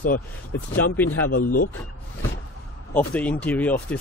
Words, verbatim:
So let's jump in, have a look of the interior of this